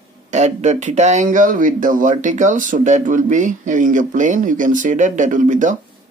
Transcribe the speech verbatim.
at the theta angle with the vertical, so that will be having a plane. You can say that that will be the